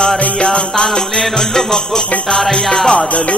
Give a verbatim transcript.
బాధలు